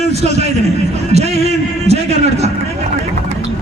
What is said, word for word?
Jai Hind, Jai Karnataka.